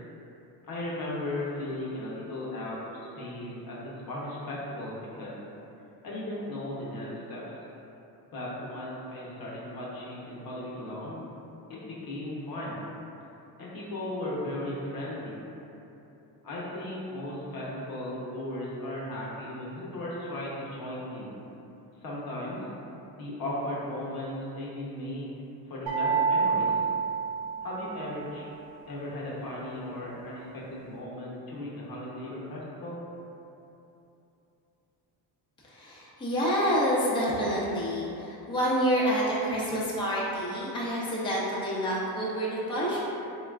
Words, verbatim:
I remember feeling, you know, little out of space at the Spartans Festival because I didn't know the dance steps. But once I started watching and following along, it became fun, and people were very friendly. I think most festival goers are happy when the tourists try to join in. Sometimes the awkward moments maybe make for the best memories. Have you ever ch- ever had a funny or unexpected moment during a holiday or festival? Yes, definitely. One year at a Christmas party, I accidentally knocked over the punch